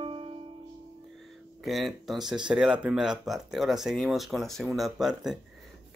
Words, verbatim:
Ok, entonces sería la primera parte. Ahora seguimos con la segunda parte,